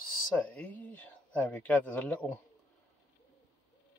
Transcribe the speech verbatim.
see, there we go, there's a little